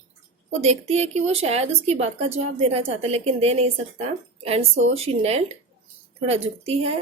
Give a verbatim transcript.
वो देखती है कि वो शायद उसकी बात का जवाब देना चाहता है लेकिन दे नहीं सकता। एंड सो शी नेल्ट, थोड़ा झुकती है